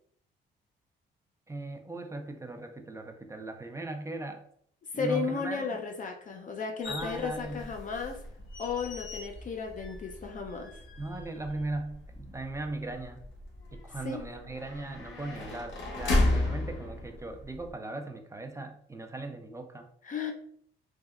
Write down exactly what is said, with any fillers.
Eh, uy, repítelo, repítelo, repítelo. La primera que era Ser lo que no me... inmune a la resaca, o sea, que no te Ah, dé resaca dale. jamás o no tener que ir al dentista jamás. No, dale, la primera. A mí me da migraña. Y cuando me Sí, da migraña no puedo ni hablar. O sea, realmente como que yo digo palabras en mi cabeza y no salen de mi boca.